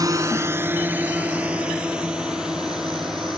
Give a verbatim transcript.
(no speech)